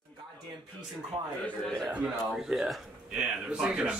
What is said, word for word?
Goddamn peace and quiet, you know. Yeah. Yeah, they're fucking